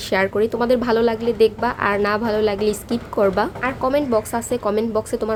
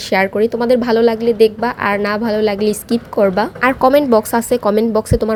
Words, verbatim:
Share করি। তোমাদের ভালো লাগলে দেখবা, আর না ভালো লাগলে স্কিপ করবা। আর কমেন্ট বক্স আছে, কমেন্ট বক্সে তোমার